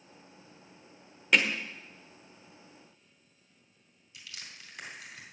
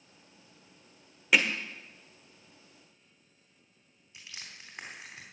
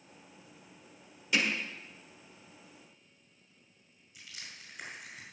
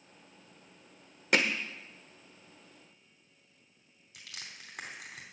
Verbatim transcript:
(no speech)